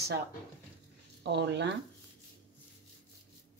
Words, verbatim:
όλα